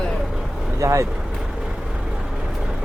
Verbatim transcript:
म्हणजे आहेत